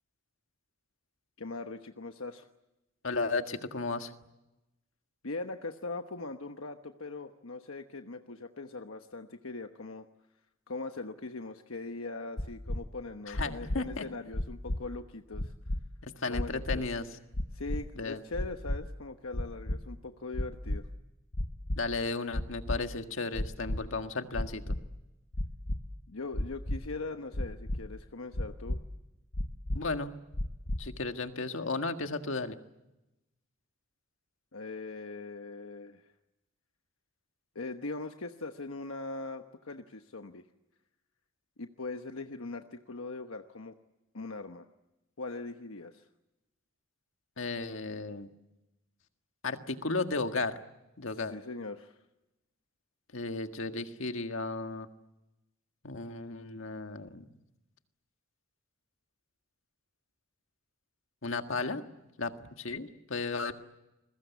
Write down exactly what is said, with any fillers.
¿Qué más, Richie? ¿Cómo estás? Hola, Daxito, ¿cómo vas? Bien, acá estaba fumando un rato, pero no sé, que me puse a pensar bastante y quería cómo, cómo hacer lo que hicimos, qué día, así como ponernos en, en escenarios un poco loquitos. Están Como en, entretenidos. sí, es De- chévere, ¿sabes? Como que a la larga es un poco divertido. Dale de una, me parece chévere. Está, volvamos al plancito. Yo, yo quisiera, no sé, si quieres comenzar tú. Bueno, si quieres yo empiezo. O no, empieza tú, dale. Eh, eh, digamos que estás en una apocalipsis zombie y puedes elegir un artículo de hogar como un arma. ¿Cuál elegirías? Eh, Artículos de hogar. De Sí, hogar. señor. Eh, yo elegiría una, una pala. La, sí, puede haber.